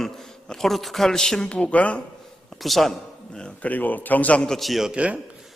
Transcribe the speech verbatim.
포르투갈 신부가 부산 그리고 경상도 지역에